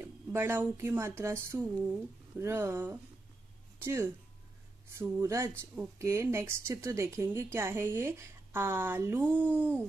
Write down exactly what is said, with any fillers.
बड़ा ऊ की मात्रा सू र ज, सूरज। ओके, नेक्स्ट चित्र देखेंगे क्या है ये, आलू।